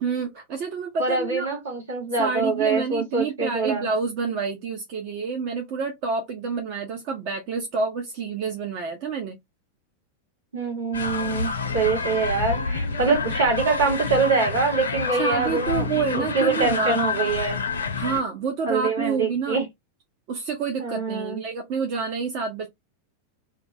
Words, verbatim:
हुँ, अच्छा तुम्हें पता पर है अभी ना ना फंक्शंस ज़्यादा साड़ी हो के लिए गए, मैंने इतनी सोच-सोच के प्यारी थोड़ा ब्लाउज़ बनवाई थी उसके लिए, मैंने पूरा टॉप एकदम बनवाया था, उसका बैकलेस टॉप और स्लीवलेस बनवाया था मैंने। हुँ, हुँ, हुँ। सही है, सही है यार। मतलब शादी का काम तो चल जाएगा, लेकिन वही है अब शादी तो वो है ना उसकी कि भी वो टेंशन रात, हो गई है, हाँ, वो तो रात में हल्दी-मेहंदी होगी ना, की। उससे कोई दिक्कत नहीं है, हाँ, लाइक अपने को जाना ही सात बजे।